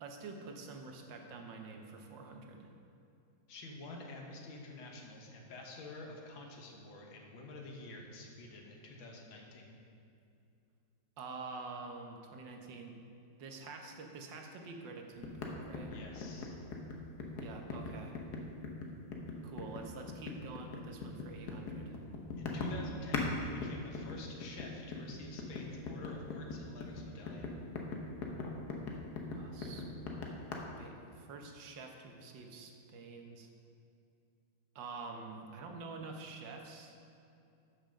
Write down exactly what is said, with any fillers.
Let's do Put Some Respect on My Name for four hundred. She won Amnesty International's Ambassador of Conscience Award and Women of the Year in Sweden in two thousand nineteen. Um, twenty nineteen. This has to this has to be Greta Thunberg, right? Yes. Yeah. Okay. Cool. Let's let's keep going with this one for eight hundred. In two thousand ten, she became the first chef to receive Spain's Order of Arts and Letters medallion. First chef to receive Spain's. Um, I don't know enough chefs.